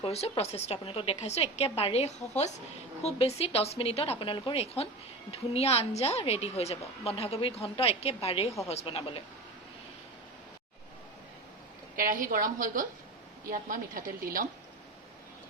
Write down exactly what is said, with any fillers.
কৰিছোঁ প্ৰচেছটো আপোনালোকক দেখাইছোঁ একেবাৰে সহজ খুব বেছি দহ মিনিটত আপোনালোকৰ এখন ধুনীয়া আঞ্জা ৰেডি হৈ যাব বন্ধাকবিৰ ঘণ্ট একেবাৰে সহজ বনাবলৈ কেৰাহী গৰম হৈ গ'ল ইয়াত মই মিঠাতেল দি ল'ম